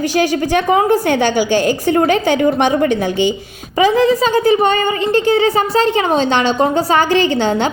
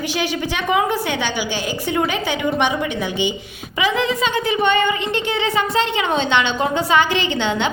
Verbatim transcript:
വിശേഷിപ്പിച്ച കോൺഗ്രസ് നേതാക്കൾക്ക് എക്സിലൂടെ തരൂർ മറുപടി നൽകി. പ്രതിനിധി സംഘത്തിൽ പോയവർ ഇന്ത്യക്കെതിരെ സംസാരിക്കണമോ എന്നാണ് കോൺഗ്രസ് ആഗ്രഹിക്കുന്നതെന്ന്